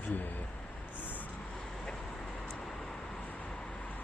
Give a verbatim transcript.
Yes.